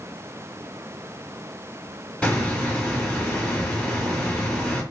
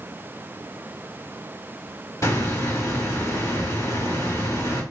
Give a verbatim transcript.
(no speech)